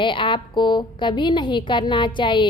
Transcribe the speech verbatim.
आपको कभी नहीं करना चाहिए।